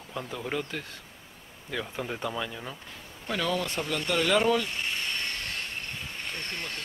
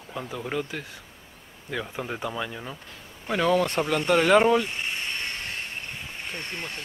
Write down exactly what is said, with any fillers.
cuantos brotes de bastante tamaño, ¿no? Bueno, vamos a plantar el árbol. Ya hicimos el